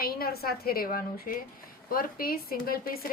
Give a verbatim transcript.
Inner સાથે રહેવાનું છે. પર પીસ સિંગલ પીસ